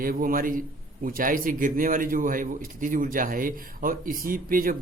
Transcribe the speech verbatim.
वो हमारी ऊंचाई से गिरने वाली जो है वो स्थितिज ऊर्जा है, और इसी पे जो